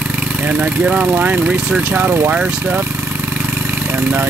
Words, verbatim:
and uh, get online, research how to wire stuff, and uh,